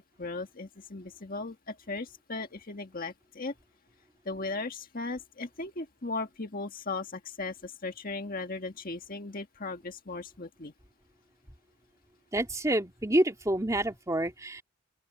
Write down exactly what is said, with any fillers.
Growth is invisible at first, but if you neglect it, the withers fast. I think if more people saw success as nurturing rather than chasing, they'd progress more smoothly. That's a beautiful metaphor.